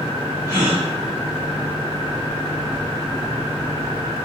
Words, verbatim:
(no speech)